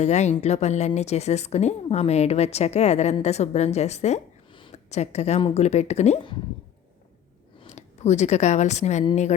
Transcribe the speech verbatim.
ఇక ఇంట్లో పనులన్నీ చేసేసుకుని మా మేడి వచ్చాక ఎదరంతా శుభ్రం చేస్తే చక్కగా ముగ్గులు పెట్టుకుని పూజకి కావాల్సినవన్నీ కూడా